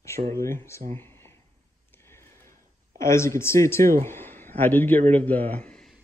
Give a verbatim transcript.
shortly. So as you can see too, I did get rid of the